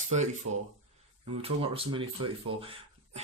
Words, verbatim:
thirty-four, and we were talking about WrestleMania thirty-four.